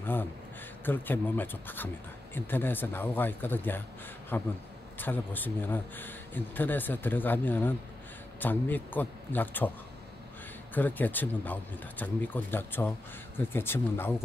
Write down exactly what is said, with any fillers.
그렇게 몸에 좋다고 합니다. 인터넷에 나오가 있거든요. 한번 찾아보시면은 인터넷에 들어가면은 장미꽃 약초 그렇게 치면 나옵니다. 장미꽃 약초 그렇게 치면 나오고